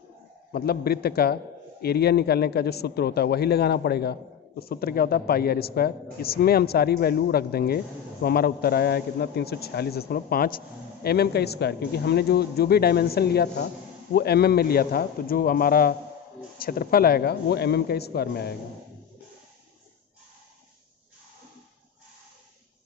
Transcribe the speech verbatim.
मतलब वृत्त का एरिया निकालने का जो सूत्र होता है वही लगाना पड़ेगा। तो सूत्र क्या होता है, पाई आर स्क्वायर। इसमें हम सारी वैल्यू रख देंगे तो हमारा उत्तर आया है कितना, तीन सौ छियालीस दशमलव पाँच एम एम का स्क्वायर, क्योंकि हमने जो जो भी डायमेंशन लिया था वो एम एम में लिया था, तो जो हमारा क्षेत्रफल आएगा वो एम एम का स्क्वायर में आएगा।